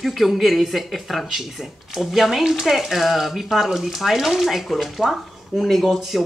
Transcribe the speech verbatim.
più che ungherese è francese. Ovviamente eh, vi parlo di Pylon, eccolo qua, un negozio